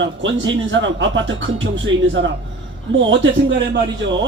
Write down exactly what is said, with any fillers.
권세 있는 사람, 아파트 큰 평수에 있는 사람, 뭐 어쨌든 간에 말이죠.